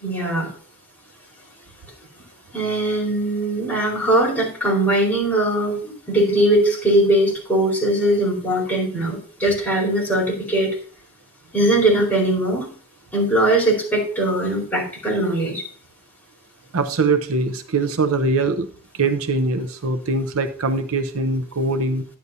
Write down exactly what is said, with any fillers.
Yeah, and I've heard that combining a degree with skill based courses is important now. Just having a certificate isn't enough anymore. Employers expect uh, you know practical knowledge. Absolutely, skills are the real game changers. So things like communication, coding,